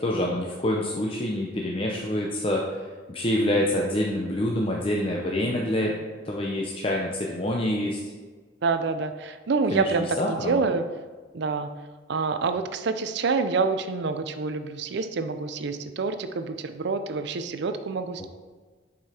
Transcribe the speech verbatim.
Тоже оно ни в коем случае не перемешивается, вообще является отдельным блюдом, отдельное время для этого есть, чайная церемония есть. Да-да-да. Ну, я Конечно, прям не так не сахар, но делаю, да. А, а вот, кстати, с чаем я очень много чего люблю съесть. Я могу съесть и тортик, и бутерброд, и вообще селедку могу съесть.